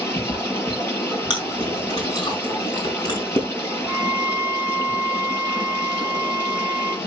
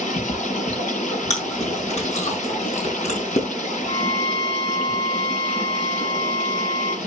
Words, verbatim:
(no speech)